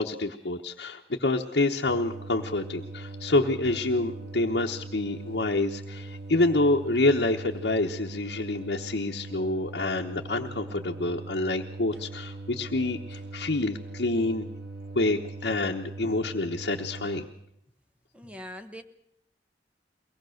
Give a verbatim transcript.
positive quotes because they sound comforting. So we assume they must be wise, even though real life advice is usually messy, slow, and uncomfortable, unlike quotes which we feel clean, quick, and emotionally satisfying. Yeah, they